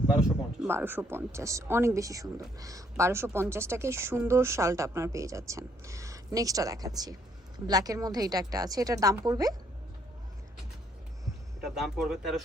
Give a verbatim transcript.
বারোশো পঞ্চাশ, অনেক বেশি সুন্দর। বারোশো পঞ্চাশ টাকায় সুন্দর শালটা আপনার পেয়ে যাচ্ছেন। নেক্সটটা দেখাচ্ছি, ব্ল্যাকের মধ্যে এটা একটা আছে, এটার দাম পড়বে, এটার দাম পড়বে